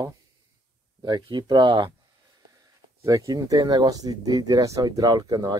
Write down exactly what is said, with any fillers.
Daqui pra... Daqui não tem negócio de, de direção hidráulica não.